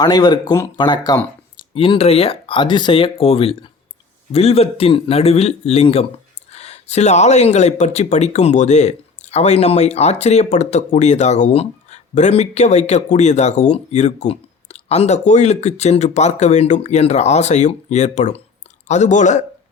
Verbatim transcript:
அனைவருக்கும் வணக்கம். இன்றைய அதிசய கோவில் வில்வத்தின் நடுவில் லிங்கம். சில ஆலயங்களை பற்றி படிக்கும்போதே அவை நம்மை ஆச்சரியப்படுத்தக்கூடியதாகவும் பிரமிக்க வைக்கக்கூடியதாகவும் இருக்கும். அந்த கோயிலுக்கு சென்று பார்க்க வேண்டும் என்ற ஆசையும் ஏற்படும். அதுபோல